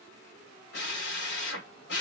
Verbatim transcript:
(no speech)